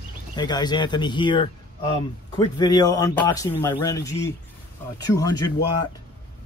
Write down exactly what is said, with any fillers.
Hey guys, Anthony here. Um, quick video unboxing my Renogy uh, two hundred watt